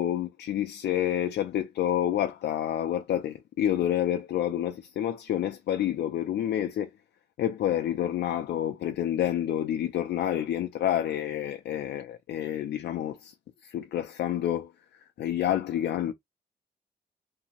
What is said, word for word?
ci disse, ci ha detto guarda, guardate, io dovrei aver trovato una sistemazione, è sparito per un mese e poi è ritornato pretendendo di ritornare, rientrare e, e, diciamo s- surclassando gli altri che hanno